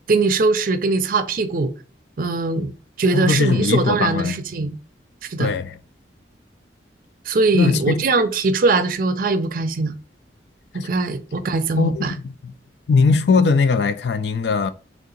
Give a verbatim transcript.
给你收拾，给你擦屁股，嗯，觉得是理都是理所当然的事所当然。情。是的，对，所以我这那其实样提出来的时候，他也不开心啊。我该我该怎么从办？您说的那个来看，您的。